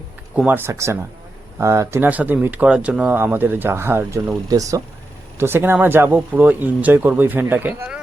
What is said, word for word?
কুমার সাক্সেনা, তিনার সাথে মিট করার জন্য আমাদের যাওয়ার জন্য উদ্দেশ্য। তো সেখানে আমরা যাব, পুরো এনজয় করবো ইভেন্টটাকে।